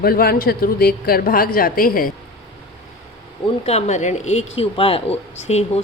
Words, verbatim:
बलवान शत्रु देखकर भाग जाते हैं। उनका मरण एक ही उपाय से हो